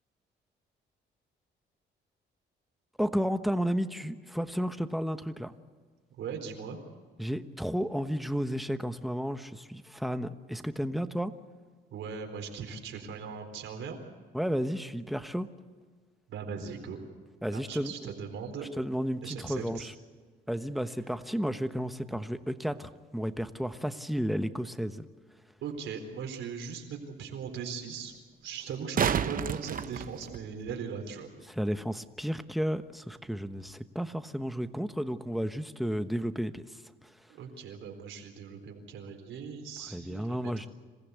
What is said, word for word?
Oh Corentin, mon ami, tu faut absolument que je te parle d'un truc là. Ouais, dis-moi. J'ai trop envie de jouer aux échecs en ce moment, je suis fan. Est-ce que t'aimes bien toi? Ouais, moi je kiffe. Tu veux faire une- un petit un verre? Ouais, vas-y, je suis hyper chaud. Bah vas-y, go. Vas-y, je te, Alors, je te je demande. te demande une petite J'accepte. revanche. Vas-y, bah c'est parti. Moi, je vais commencer par jouer E quatre, mon répertoire facile, l'écossaise. Ok, moi je vais juste mettre mon pion en D six. Je t'avoue que je connais pas trop de cette défense, mais elle est là, tu vois. C'est la défense pire que, sauf que je ne sais pas forcément jouer contre, donc on va juste euh, développer les pièces. Ok, bah moi je vais développer mon cavalier Très bien. ici, le Moi, je, mettre.